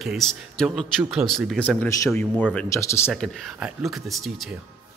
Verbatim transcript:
case. Don't look too closely because I'm going to show you more of it in just a second. Uh, look at this detail.